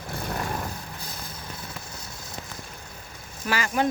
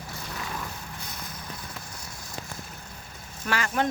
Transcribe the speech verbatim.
หมากมัน